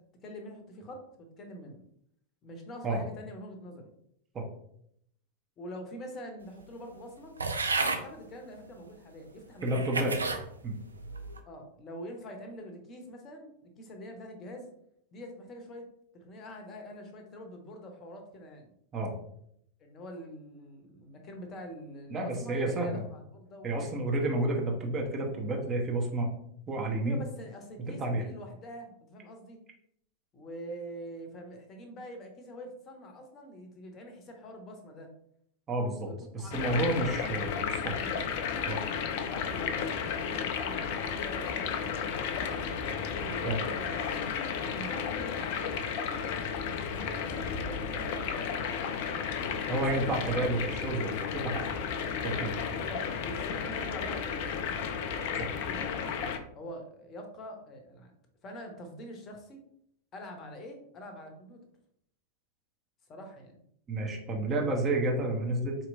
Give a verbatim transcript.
تتكلم منه حط فيه خط وتتكلم منه، مش ناقص حاجه اه ثانيه من وجهه نظري. طبعا ولو في مثلا نحط له برضه بصمه، اعتقد الكلام ده فكره موجود حاليا، يفتح في اللابتوبات. اه لو ينفع يتعمل الكيس مثلا، الكيسه اللي هي بتاعت الجهاز ديت محتاجه شويه تقنيه، قاعد قاعد شويه تربط بالبورده وحوارات كده يعني. اه ان هو المكان بتاع لا بس البصمه هي سهله، هي اصلا اوريدي موجوده في اللابتوبات كده، اللابتوبات تلاقي في بصمه فوق على ايوه بس اليمين اصل الكيسه بتفتح بتيجي بيها. لوحدها، انت فاهم قصدي؟ و فمحتاجين بقى يبقى الكيسه وهي بتتصنع اصلا يتعمل حساب حوار البصمه ده، اه بالظبط، ويكون بس معقم الموضوع مش مش صعب. اه اه هو هينفع في بالي في الشغل وفي كل حاجه اكيد. اه بالذات ان احنا بقى صح هو يبقى العاب. فانا تفضيلي الشخصي العب على ايه؟ العب على الكمبيوتر الصراحه يعني. ماشي، طب لعبه زي جاتا لما نزلت